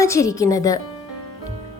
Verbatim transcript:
ആചരിക്കുന്നത്.